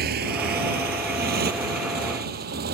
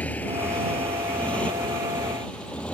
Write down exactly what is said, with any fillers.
(no speech)